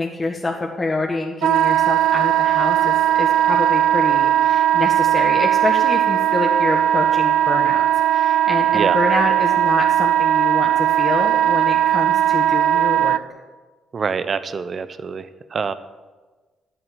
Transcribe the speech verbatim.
make yourself a priority and keeping yourself out of the house is is probably pretty necessary, especially if you feel like you're approaching burnout. And and Yeah. burnout is not something you want to feel when it comes to doing your work. Right. Absolutely. Absolutely. Uh,